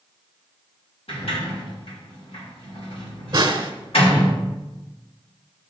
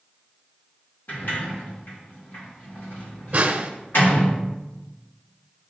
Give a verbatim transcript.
(no speech)